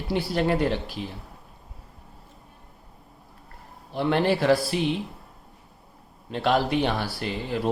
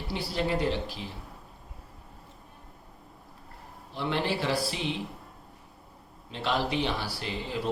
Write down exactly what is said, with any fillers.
इतनी सी जगह दे रखी है और मैंने एक रस्सी निकाल दी यहाँ से